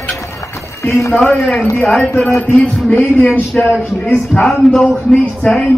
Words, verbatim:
Die neuen, die alternativen Medien stärken. Es kann doch nicht sein,